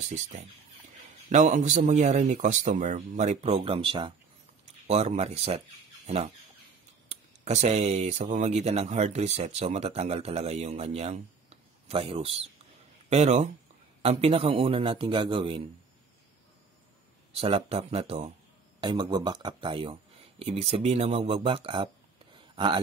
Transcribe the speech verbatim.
system. Now, ang gusto mangyari ni customer, ma-reprogram siya or ma-reset. You know? Kasi sa pamagitan ng hard reset, so matatanggal talaga yung kanyang virus. Pero, ang pinakang una natin gagawin sa laptop na to ay magba-backup tayo. Ibig sabihin na magba-backup,